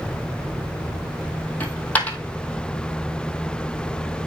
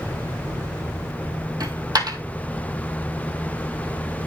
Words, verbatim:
(no speech)